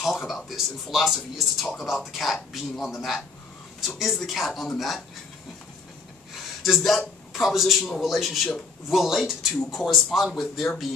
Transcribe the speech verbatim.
talk about this, and philosophy is to talk about the cat being on the mat. So is the cat on the mat? Does that propositional relationship relate to, correspond with there being